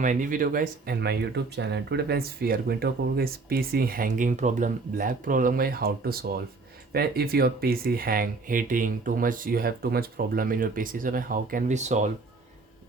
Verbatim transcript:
My new video guys and my YouTube channel. Today friends we are going to talk about guys P C hanging problem, black problem guys, how to solve. If your P C hang, heating too much, you have too much problem in your P C, so how can we solve?